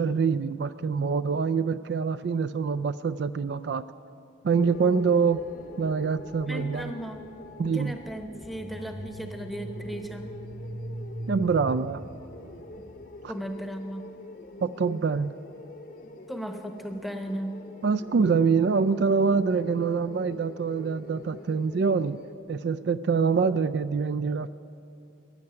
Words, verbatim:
arrivi in qualche modo, anche perché alla fine sono abbastanza pilotati. Anche quando la ragazza... Mentre mo, di... che ne pensi della figlia della direttrice? È brava. Come brava? Fatto bene. Come ha fatto bene? Ma scusami, ha avuto una madre che non ha mai dato, dato attenzioni e si aspetta una madre che diventi una